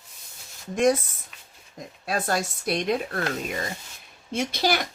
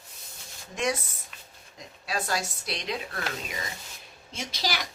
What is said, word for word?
this, as I stated earlier, you can't